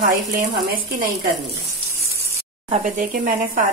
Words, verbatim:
High flame हमें इसकी नहीं करनी है। यहाँ पे देखिए मैंने सारे